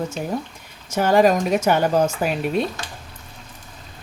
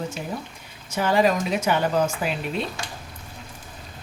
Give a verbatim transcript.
వచ్చాయో చాలా రౌండ్గా చాలా బాగా వస్తాయండి ఇవి.